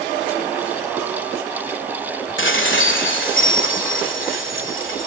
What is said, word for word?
(no speech)